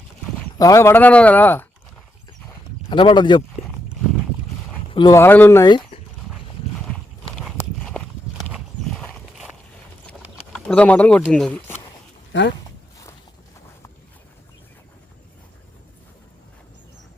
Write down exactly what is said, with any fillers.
బాగా పడదన్నారు కదా, ఎంత పడ్డది చెప్పు. ఫుల్ వారలు ఉన్నాయి. ఇప్పుడు మటన్ కొట్టింది అది.